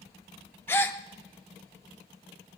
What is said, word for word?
(no speech)